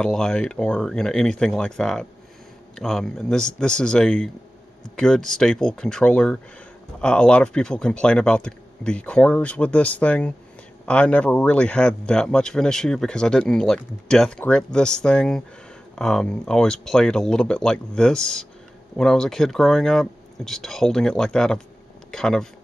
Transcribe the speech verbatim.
satellite or, you know, anything like that. Um, and this this is a good staple controller. Uh, a lot of people complain about the, the corners with this thing. I never really had that much of an issue because I didn't like death grip this thing. Um, I always played a little bit like this when I was a kid growing up, just holding it like that. I've kind of